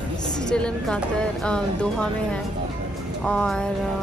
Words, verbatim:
still in Qatar, दोहा में है और